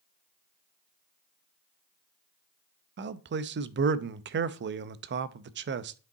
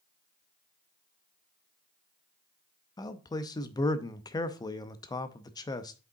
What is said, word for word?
I'll place his burden carefully on the top of the chest